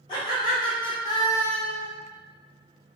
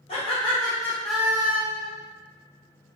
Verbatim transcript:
(no speech)